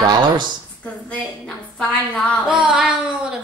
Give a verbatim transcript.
Dollars? Because they no five dollars. Well, I don't know what a